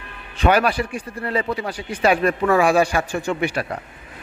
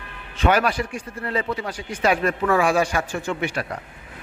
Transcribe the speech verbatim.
ছয় মাসের কিস্তিতে নিলে প্রতি মাসে কিস্তি আসবে পনেরো হাজার সাতশো চব্বিশ টাকা।